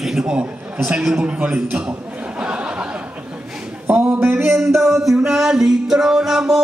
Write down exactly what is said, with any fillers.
no, que salga un poquito lento. O bebiendo de una litrona.